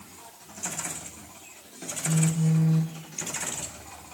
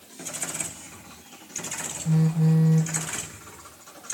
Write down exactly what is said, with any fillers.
Mm-hmm.